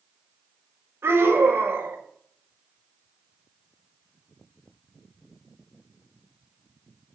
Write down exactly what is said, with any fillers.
(no speech)